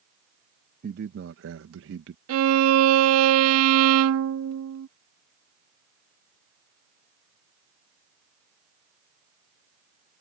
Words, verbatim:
He did not add that he did.